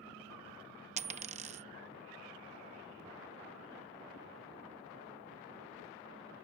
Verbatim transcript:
(no speech)